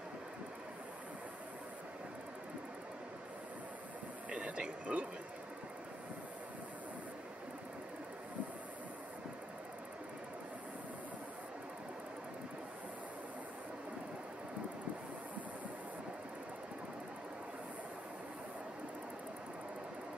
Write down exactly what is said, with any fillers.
Man, that thing's moving.